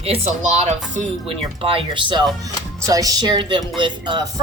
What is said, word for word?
it's a lot of food when you're by yourself. So I shared them with uh,